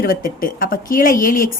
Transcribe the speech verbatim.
இருபத்தெட்டு. அப்ப கீழே ஏழு எக்ஸ்